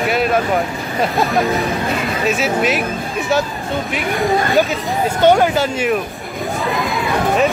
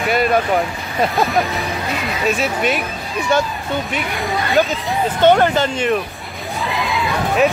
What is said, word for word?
Get that one. Is it big? Is that too big? Look, it's, it's taller than you.